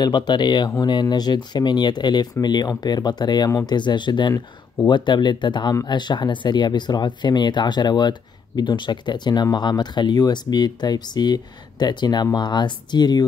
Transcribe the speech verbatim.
البطارية هنا نجد ثمانية آلاف ملي أمبير، بطارية ممتازة جدا، والتابلت تدعم الشحن السريع بسرعة ثمانية عشر واط بدون شك. تأتينا مع مدخل يو اس بي تايب سي، تأتينا مع ستيريو